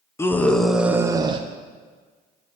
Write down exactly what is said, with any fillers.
Ugh.